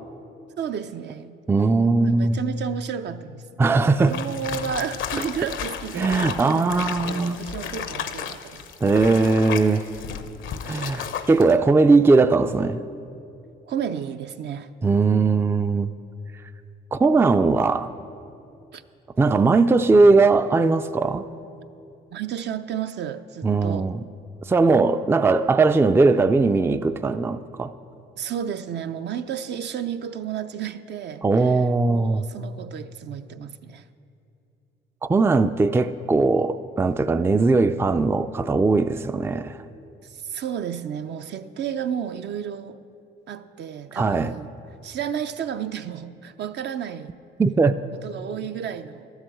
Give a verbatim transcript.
そうですね。うーめちゃめん。ちゃ面白かったです。なんか相撲がマインクラフト好きで、あ私も結構やってました。あ、へえ。結構ね、コメディ系だったんですね。コメディですね。うーん。コナンは、なんか毎年映画ありますか？毎年やってます、ずっうと。ん。それはもう、なんか新しいの出るたびに見に行くって感じなんですか？そうですね。もう毎年一緒に行く友達がいて、おもうそのー。子といつも行ってますね。コナンって結構、なんていうか根強いファンの方多いですよね。そうですね。もう設定がもういろいろあって、多はい。分知らない人が見てもわからないことが多いぐらいの